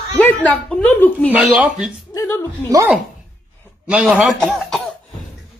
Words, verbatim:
Wait now, don't look me. Now you happy? No, don't look me. No. Now you happy?